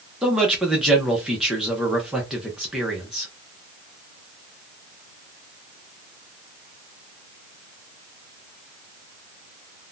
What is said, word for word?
So much for the general features of a reflective experience.